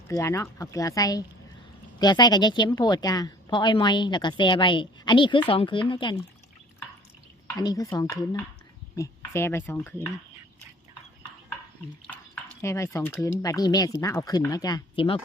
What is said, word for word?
เกลือเนาะเอาเกลือใส่เกลือใส่กับยาเค็มโพดจ้าพออ้อยมอยแล้วก็แช่ใบอันนี้คือสองคืนนะจ้านี่อันนี้คือสองคืนเนาะนี่แช่ใบสองคืนแช่ใบสองคืนบัดนี้แม่สิมาเอาขึ้นเนาะจ้าสิมา